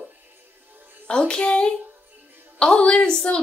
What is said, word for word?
Okay. Oh, it is so